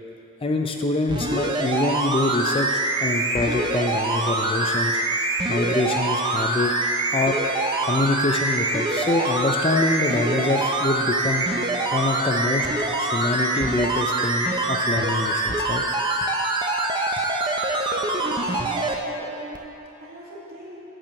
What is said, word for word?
I mean, students might even do research and project on dinosaur evolutions, migrations, habit, or communication methods. So, understanding the dinosaurs would become one of the most humanity-latest thing of learning missions, right?